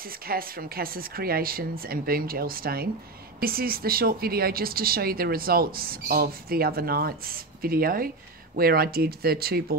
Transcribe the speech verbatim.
This is Cass from Cass's Creations and Boom Gel Stain. This is the short video just to show you the results of the other night's video where I did the two balls.